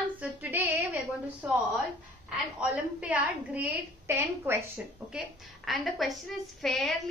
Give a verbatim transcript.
So today we are going to solve an Olympiad grade ten question, okay, and the question is fairly